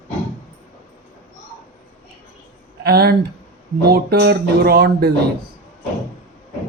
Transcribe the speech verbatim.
and motor neuron disease.